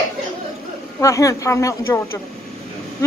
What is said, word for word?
Right here in Pine Mountain, Georgia.